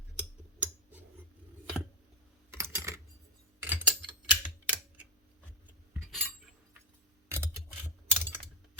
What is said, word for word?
(no speech)